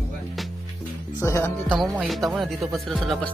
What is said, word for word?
So yan, kita mo, makikita mo na dito pa sila sa labas